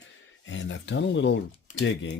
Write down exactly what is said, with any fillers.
And I've done a little digging.